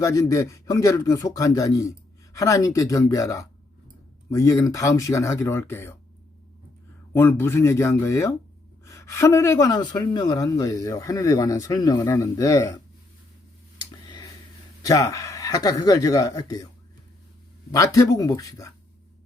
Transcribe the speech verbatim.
가진데 형제를 속한 자니 하나님께 경배하라. 뭐 이 얘기는 다음 시간에 하기로 할게요. 오늘 무슨 얘기한 거예요? 하늘에 관한 설명을 한 거예요. 하늘에 관한 설명을 하는데, 자, 아까 그걸 제가 할게요. 마태복음 봅시다.